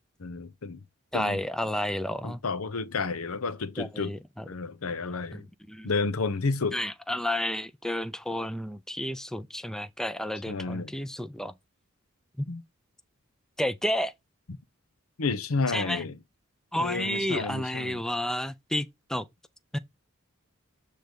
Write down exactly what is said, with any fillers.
เออเป็นเป็ไก่นอะไรเหรอคำตอบก็คือไก่แล้วก็จุดจุไก่ดจุดอะเออไก่อะไรเดินทนที่สุดไก่อะไรเดินทนที่สุดใช่ไหมไก่อะไรใช่เดินทนที่สุดเหรออืมไก่แจ้ไม่ใช่ใช่ไหมโอ้เออยไม่ใช่อะไรไม่ใช่วะติ๊กตอก